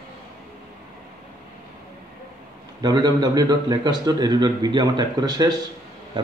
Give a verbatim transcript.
W W W dot Lakers dot edu dot BD আমার type করা শেষ।